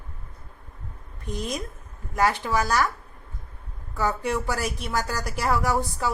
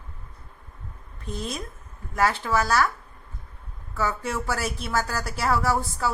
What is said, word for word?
फिर लास्ट वाला क के ऊपर एक की मात्रा तो क्या होगा, उसका